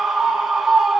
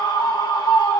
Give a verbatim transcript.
(no speech)